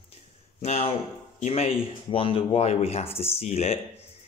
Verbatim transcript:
Now, you may wonder why we have to seal it.